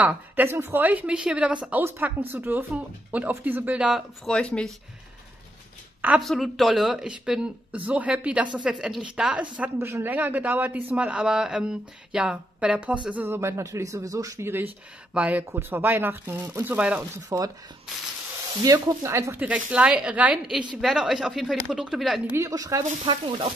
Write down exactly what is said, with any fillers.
Ja, deswegen freue ich mich, hier wieder was auspacken zu dürfen. Und auf diese Bilder freue ich mich absolut dolle. Ich bin so happy, dass das jetzt endlich da ist. Es hat ein bisschen länger gedauert diesmal, aber ähm, ja, bei der Post ist es im Moment natürlich sowieso schwierig, weil kurz vor Weihnachten und so weiter und so fort. Wir gucken einfach direkt rein. Ich werde euch auf jeden Fall die Produkte wieder in die Videobeschreibung packen und auch